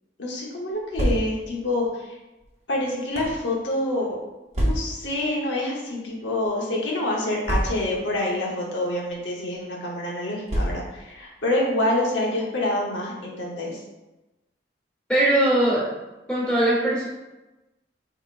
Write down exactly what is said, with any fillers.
No sé cómo es lo que es, tipo, parece que la foto, no sé, no es así, tipo, sé que no va a ser H D por ahí la foto, obviamente, si es una cámara analógica, ¿verdad? Pero igual, o sea, yo esperaba más, ¿entendés? Pero con todas las personas.